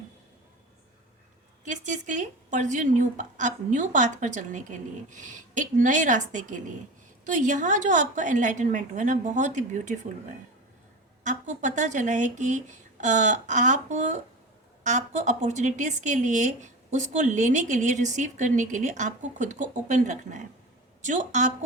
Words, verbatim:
किस चीज़ के लिए? परस्यू न्यू पाथ, आप न्यू पाथ पर चलने के लिए, एक नए रास्ते के लिए। तो यहाँ जो आपका एनलाइटनमेंट हुआ है ना, बहुत ही ब्यूटीफुल हुआ है। आपको पता चला है कि आप आपको अपॉर्चुनिटीज़ के लिए, उसको लेने के लिए, रिसीव करने के लिए आपको खुद को ओपन रखना है। जो आपको